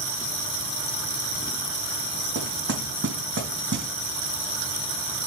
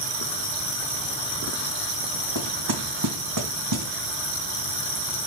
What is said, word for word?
(no speech)